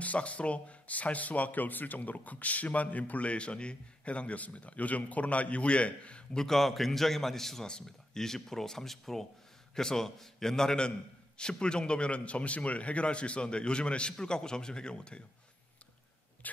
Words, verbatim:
싹스로 살 수밖에 없을 정도로 극심한 인플레이션이 해당되었습니다. 요즘 코로나 이후에 물가가 굉장히 많이 치솟았습니다. 이십 퍼센트, 삼십 퍼센트. 그래서 옛날에는 십 불 정도면 점심을 해결할 수 있었는데 요즘에는 십 불 갖고 점심 해결 못해요.